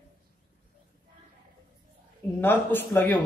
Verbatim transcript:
नर पुष्प लगे हुए